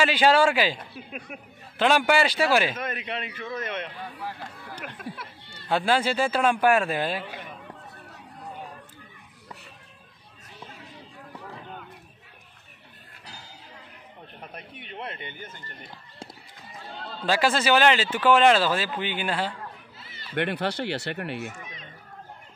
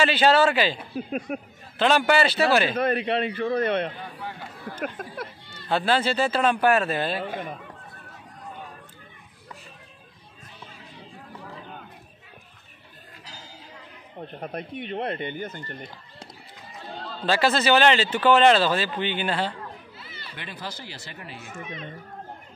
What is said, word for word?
इशारा और गए थोड़ा अंपायर रिश्ते करे रिकॉर्डिंग शुरू दे होया अदनान से तो थोड़ा अंपायर दे होया अच्छा खाता की जो है टेलिया संचले धक्का से वाला ले तू का वाला था खुद पूरी की ना बैटिंग फर्स्ट है या सेकंड है ये